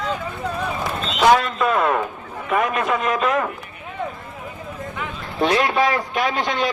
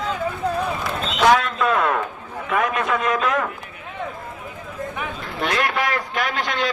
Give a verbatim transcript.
Point Sky Mission A B. Lead by Sky Mission A B.